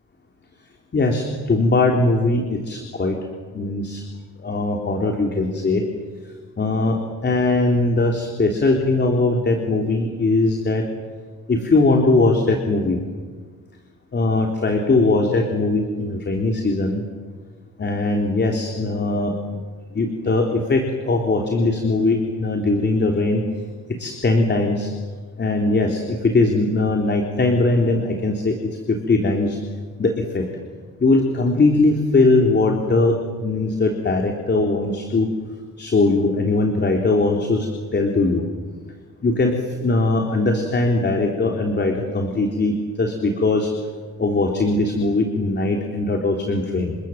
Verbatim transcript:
Yes, Tumbad movie, it's quite means uh, horror you can say. Uh, and the special thing about that movie is that if you want to watch that movie, uh, try to watch that movie in rainy season. And yes, uh, you, the effect of watching this movie uh, during the rain, it's ten times. And yes, if it is uh, nighttime rain, then I can say it's fifty times the effect. You will completely feel what the means the director wants to show you, and even writer wants to tell to you. You can uh, understand director and writer completely just because of watching this movie in night and not also in rain.